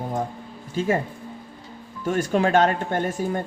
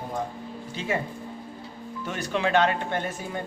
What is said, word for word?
ठीक है, तो इसको मैं डायरेक्ट पहले से ही मैं